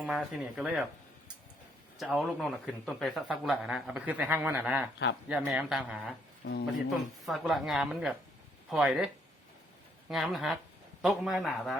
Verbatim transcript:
มาที่นี่ก็เลยแบบจะเอาลูกนนท์ขึ้นต้นไปซากุระนะเอาไปขึ้นในห้างมันน่ะนะครับอย่าแม่มันตามหาบางทีต้นซากุระงามมันแบบพลอยเด้งามมันหักตกมาหนาตา